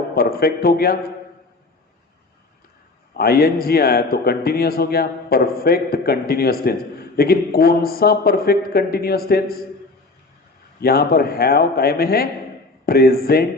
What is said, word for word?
Perfect हो गया, ING आया तो कंटिन्यूअस हो गया, परफेक्ट कंटिन्यूअस टेंस। लेकिन कौन सा परफेक्ट कंटिन्यूअस टेंस? यहां पर हैव काय में है? प्रेजेंट